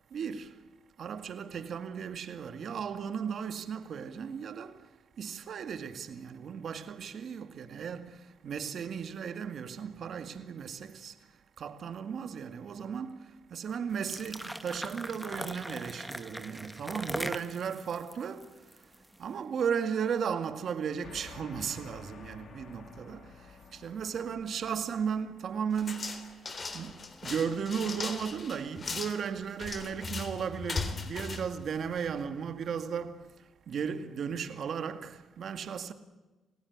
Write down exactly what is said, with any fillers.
Bir, Arapçada tekamül diye bir şey var. Ya aldığının daha üstüne koyacaksın ya da istifa edeceksin yani. Bunun başka bir şeyi yok yani. Eğer mesleğini icra edemiyorsan para için bir meslek katlanılmaz yani. O zaman mesela ben meslektaşlarını biraz o yönden eleştiriyorum yani. Tamam, bu öğrenciler farklı ama bu öğrencilere de anlatılabilecek bir şey olması lazım yani bir noktada. İşte mesela ben şahsen ben tamamen gördüğümü uygulamadım da bu öğrencilere yönelik ne olabilir diye biraz deneme yanılma, biraz da geri dönüş alarak ben şahsen